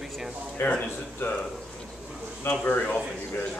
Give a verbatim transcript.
We can. Aaron, is it uh, not very often you guys